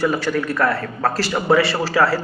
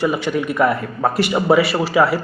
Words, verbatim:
लक्षात येईल की काय आहे. बाकी बऱ्याचशा गोष्टी आहेत